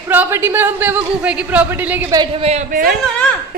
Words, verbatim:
Property में हम बेवकूफ है कि प्रॉपर्टी लेके बैठे हुए यहाँ पे।